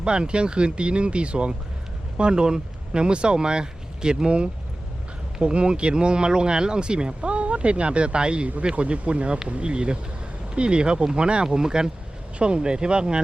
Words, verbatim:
บ้านเที่ยงคืนตีหนึ่งตีสองว่าโดนในมือเศร้ามาเกียรติโมงหกโมงเกียรติโมงมาโรงงานแล้วอังซี่แม่ป๊อดเทศงานไปจะตายอีหลีประเภทคนญี่ปุ่นนะครับผมอีหลีเลยอีหลีครับผมหัวหน้าผมเหมือนกันช่วงไหนที่ว่างาน